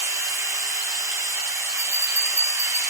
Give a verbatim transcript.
(no speech)